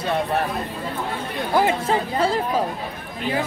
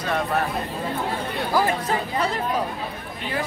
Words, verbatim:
Oh, it's so colorful.